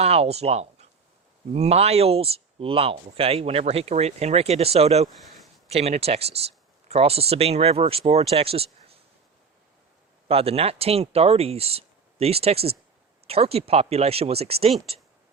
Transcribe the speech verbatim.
miles long. Miles long, okay? Whenever Henrique de Soto came into Texas. Crossed the Sabine River, explored Texas. By the nineteen thirties, the East Texas turkey population was extinct.